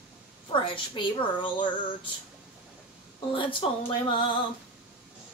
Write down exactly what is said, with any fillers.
Fresh paper alert. Let's fold him up.